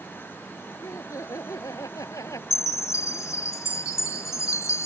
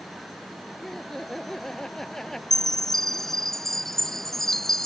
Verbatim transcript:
(no speech)